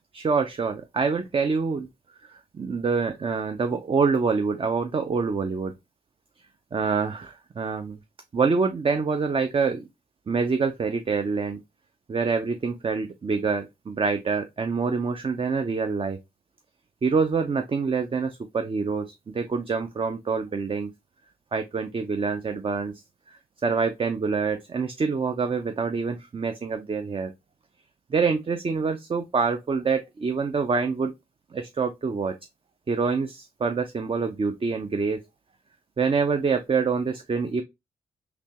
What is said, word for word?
Sure, sure. I will tell you the uh, the old Bollywood about the old Bollywood. Uh, um, Bollywood then was a, like a magical fairy tale land where everything felt bigger, brighter, and more emotional than a real life. Heroes were nothing less than a superheroes. They could jump from tall buildings, fight twenty villains at once, survive ten bullets, and still walk away without even messing up their hair. Their entry scenes were so powerful that even the wind would stop to watch. Heroines were the symbol of beauty and grace. Whenever they appeared on the screen,